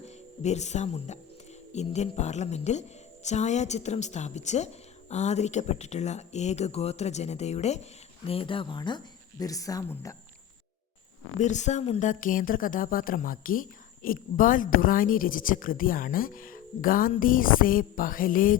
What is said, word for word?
Birsa Munda. Indian പാർലമെൻറ്റിൽ ഛായാചിത്രം സ്ഥാപിച്ച് ആദരിക്കപ്പെട്ടിട്ടുള്ള ഏക ഗോത്ര ജനതയുടെ നേതാവാണ് ബിർസ മുണ്ട. ബിർസ മുണ്ട കേന്ദ്ര കഥാപാത്രമാക്കി ഇക്ബാൽ ദുറാനി രചിച്ച കൃതിയാണ് ഗാന്ധി സേ പഹലെ